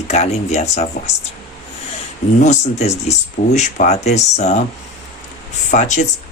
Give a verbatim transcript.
radicale în viața voastră. Nu sunteți dispuși, poate, să faceți